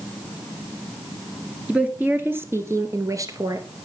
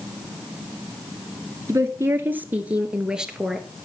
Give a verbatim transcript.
He both feared his speaking and wished for it.